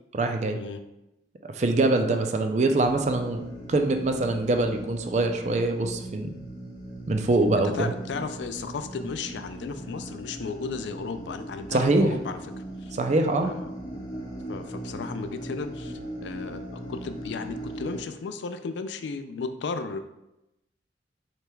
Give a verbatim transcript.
رايح جاي في الجبل ده مثلًا، ويطلع مثلًا قمة مثلًا جبل يكون صغير شوية يبُص في من فوقه بقى أنت تع وكده. تعرف ثقافة المشي عندنا في مصر مش موجودة زي أوروبا، أنا اتعلمتها من صحيح، أوروبا على فكرة. صحيح آه. آآ ف فبصراحة أمّا جيت هنا آآ كنت ب يعني كنت بامشي في مصر ولكن بامشي مضطر.